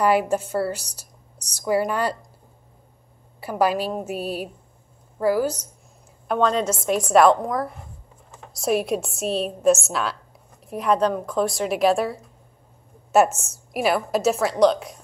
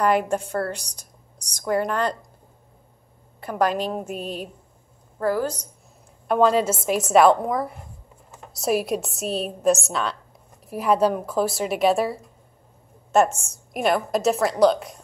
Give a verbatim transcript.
tied the first square knot combining the rows, I wanted to space it out more so you could see this knot. If you had them closer together, that's, you know, a different look.